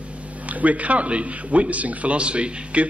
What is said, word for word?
We're currently witnessing philosophy give